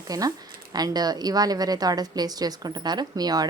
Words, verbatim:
ఓకేనా. అండ్ ఇవాళ ఎవరైతే ఆర్డర్స్ ప్లేస్ చేసుకుంటున్నారో మీ ఆర్డర్